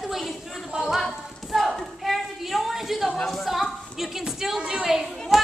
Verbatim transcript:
the way you threw the ball up. So, parents, if you don't want to do the whole song, you can still do a